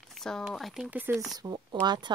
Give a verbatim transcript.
So I think this is water